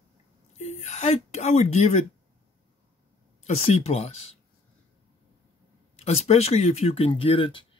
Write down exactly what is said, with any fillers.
I, I would give it a C plus, especially if you can get it